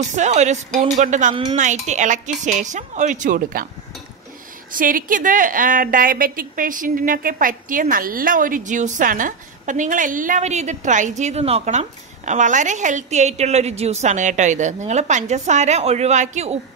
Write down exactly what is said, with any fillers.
Juice ഒരു spoon കൊണ്ട് നന്നായിട്ട് ഇളക്കിയ ശേഷം ഒഴിച്ചു കൊടുക്കാം. ശരിക്കിത് ഡയബറ്റിക് പേഷ്യൻറ്റിനൊക്കെ പറ്റിയ നല്ല ഒരു ജ്യൂസാണ്. അപ്പം നിങ്ങൾ എല്ലാവരും ഇത് ട്രൈ ചെയ്ത് നോക്കണം. വളരെ ഹെൽത്തി ആയിട്ടുള്ളൊരു ജ്യൂസാണ് കേട്ടോ ഇത്. നിങ്ങൾ പഞ്ചസാര ഒഴിവാക്കി ഉപ്പ്